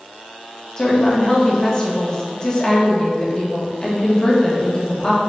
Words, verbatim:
Certain unhealthy festivals disaggregate the people and convert them into the populace.